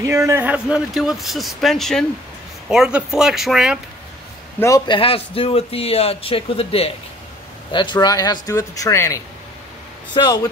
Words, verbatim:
here, and it has nothing to do with suspension or the flex ramp. Nope, it has to do with the uh, chick with a dick. That's right, it has to do with the tranny. So, with